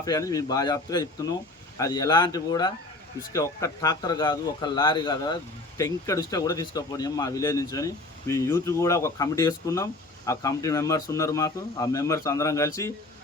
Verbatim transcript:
అని మేము బాజాప్తగా చెప్తున్నాం. అది ఎలాంటి కూడా ఇసుక ఒక్క ట్రాక్టర్ కాదు, ఒక లారీ కాదు, టెంకడ్ ఇసుక కూడా తీసుకుపోయాం మా విలేజ్ నుంచి. మేము యూత్ కూడా ఒక కమిటీ వేసుకున్నాం. ఆ కమిటీ మెంబర్స్ ఉన్నారు మాకు. ఆ మెంబర్స్ అందరం కలిసి